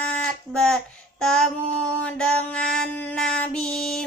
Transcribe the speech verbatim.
bertemu dengan Nabi